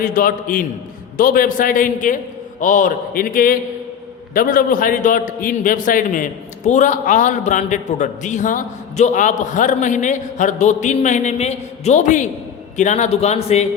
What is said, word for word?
dot in दो website है इनके, और इनके W W हायरिज dot in website में पूरा ऑल ब्रांडेड प्रोडक्ट, जी हाँ, जो आप हर महीने हर दो तीन महीने में जो भी किराना दुकान से